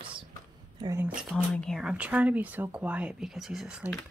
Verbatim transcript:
Oops. Everything's falling here. I'm trying to be so quiet because he's asleep.